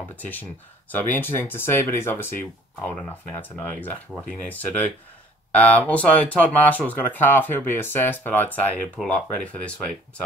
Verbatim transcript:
competition. So it'll be interesting to see, but he's obviously old enough now to know exactly what he needs to do. Um, also, Todd Marshall's got a calf. He'll be assessed, but I'd say he'll pull up ready for this week. So